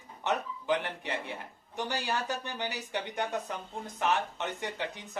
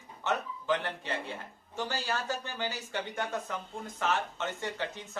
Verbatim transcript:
और वर्णन किया गया है। तो मैं यहाँ तक में मैंने इस कविता का संपूर्ण सार और इसे कठिन